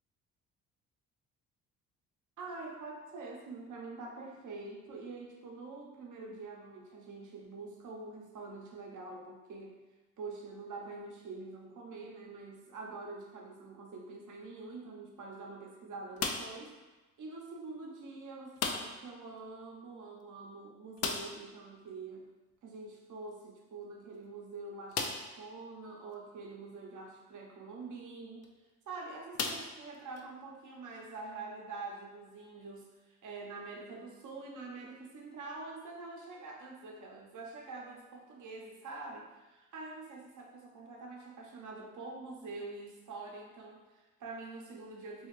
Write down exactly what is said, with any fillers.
Ai, pode ser, sim, pra mim tá perfeito. E aí, tipo, no primeiro dia à noite a gente busca um restaurante legal, porque, poxa, não dá pra ir no Chile e não comer, né? Mas agora de cabeça eu não consigo pensar em nenhum, então a gente pode dar uma pesquisada depois. E no segundo dia, você sabe que eu amo, amo, amo museu, então eu queria que a gente fosse, tipo, naquele museu lá Chacona, ou aquele museu de arte pré-colombino. Sabe, essas coisas que retratam um pouquinho mais a realidade dos índios é, na América do Sul e na América Central antes daquela chegada, antes daquela, antes da chegada dos portugueses, sabe? Ah, eu não sei, você sabe que eu sou completamente apaixonada por museu e história, então, pra mim, no segundo dia eu queria